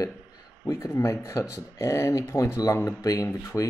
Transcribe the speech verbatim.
We could have made cuts at any point along the beam between